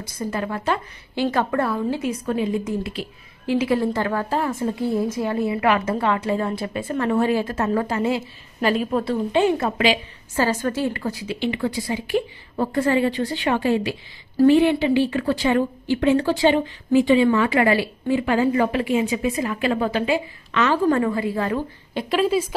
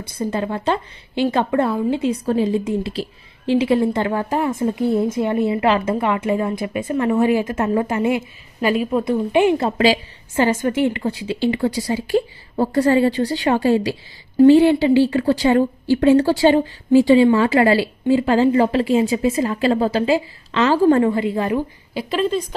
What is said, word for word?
వచ్చిన తర్వాత ఇంకప్పుడు ఆవిడ్ని తీసుకొని వెళ్ళిద్ది ఇంటికి. ఇంటికి వెళ్ళిన తర్వాత అసలుకి ఏం చేయాలి ఏంటో అర్థం కావట్లేదు అని చెప్పేసి మనోహరి అయితే తనలో తనే నలిగిపోతూ ఉంటే ఇంకప్పుడే సరస్వతి ఇంటికి వచ్చింది. ఇంటికి వచ్చేసరికి ఒక్కసారిగా చూసి షాక్ అయ్యిద్ది. మీరేంటండి ఇక్కడికి వచ్చారు, ఇప్పుడు ఎందుకు వచ్చారు, మీతో నేను మాట్లాడాలి, మీరు పదండి లోపలికి అని చెప్పేసి లాక్కెళ్ళబోతుంటే ఆగు మనోహరి గారు, ఎక్కడికి తీసుకు